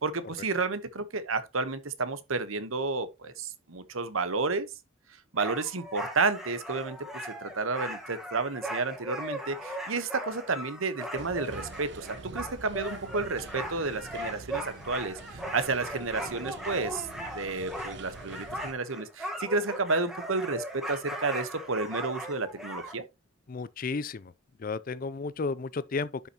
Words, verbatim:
Porque, pues sí, Correcto. realmente creo que actualmente estamos perdiendo, pues, muchos valores, valores importantes que obviamente, pues, se tratara se trataban de enseñar anteriormente, y es esta cosa también de del tema del respeto, o sea, ¿tú crees que ha cambiado un poco el respeto de las generaciones actuales hacia las generaciones, pues, de, pues, las primeritas generaciones? ¿Sí crees que ha cambiado un poco el respeto acerca de esto por el mero uso de la tecnología? Muchísimo. Yo tengo mucho mucho tiempo que